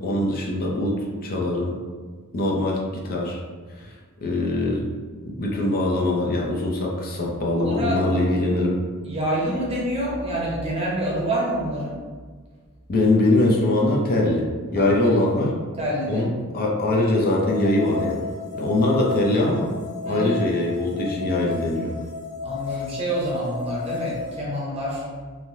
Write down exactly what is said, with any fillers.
Onun dışında ud çalarım. Normal gitar. Ee, bütün bağlamalar yani uzun sap kısa sap bağlama Bunlara onlarla ilgilenirim. yaylı mı deniyor? Yani genel bir adı var mı bunların? Ben, benim enstrümanlar telli. Yaylı olanlar Telli de. on, a- ayrıca zaten yayı var. Onlar da telli ama ayrıca Hmm, yayı olduğu için yaylı deniyor. anladım. Şey o zaman bunlar değil mi? Kemanlar.